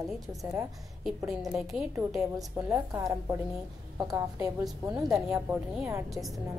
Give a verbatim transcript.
చూసారా ఇప్పుడు ఇందులోకి టూ టేబుల్ స్పూన్ల కారం పొడిని ఒక హాఫ్ టేబుల్ స్పూన్ ధనియా పొడిని యాడ్ చేస్తున్నాను